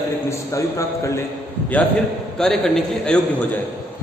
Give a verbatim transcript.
एक निश्चित आयु प्राप्त कर ले या फिर कार्य करने के लिए अयोग्य हो जाए।